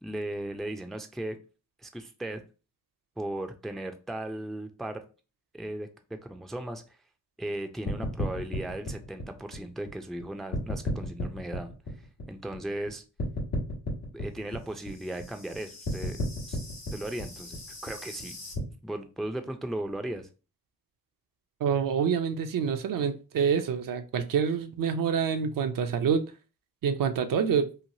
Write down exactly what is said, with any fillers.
le, le dicen, no, es que, es que usted, por tener tal par eh, de, de cromosomas, eh, tiene una probabilidad del setenta por ciento de que su hijo na- nazca con síndrome de Down. Entonces, eh, tiene la posibilidad de cambiar eso. ¿Usted, usted lo haría? Entonces, yo creo que sí. ¿Vos, vos de pronto lo, lo harías? O- Obviamente sí, no solamente eso, o sea, cualquier mejora en cuanto a salud y en cuanto a todo, yo